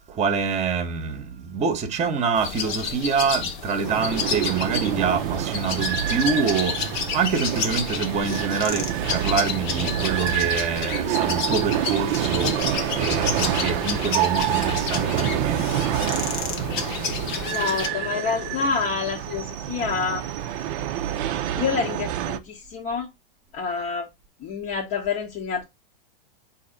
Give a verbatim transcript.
quale, boh, se c'è una filosofia tra le tante che magari ti ha appassionato di più, o anche semplicemente se vuoi in generale parlarmi di quello che è stato il tuo percorso, che comunque trovo molto interessante. Guarda, ma in realtà la filosofia io la ringrazio tantissimo, uh, mi ha davvero insegnato